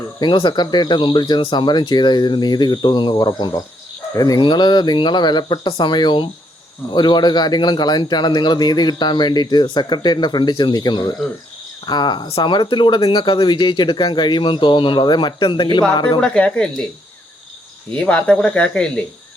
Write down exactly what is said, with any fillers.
നിങ്ങൾ സെക്രട്ടേറിയറ്റ് മുമ്പിൽ ചെന്ന് സമരം ചെയ്താൽ ഇതിന് നീതി കിട്ടുമെന്ന് നിങ്ങൾക്ക് ഉറപ്പുണ്ടോ? നിങ്ങൾ നിങ്ങളെ വിലപ്പെട്ട സമയവും ഒരുപാട് കാര്യങ്ങളും കളഞ്ഞിട്ടാണ് നിങ്ങൾ നീതി കിട്ടാൻ വേണ്ടിയിട്ട് സെക്രട്ടേറിയറ്റിൻ്റെ ഫ്രണ്ടിൽ ചെന്ന് നിൽക്കുന്നത്. ആ സമരത്തിലൂടെ നിങ്ങൾക്കത് വിജയിച്ചെടുക്കാൻ കഴിയുമെന്ന് തോന്നുന്നുണ്ടോ? അതെ മറ്റെന്തെങ്കിലും മാർഗം? ഈ വാർത്ത കൂടെ കേൾക്കയില്ലേ?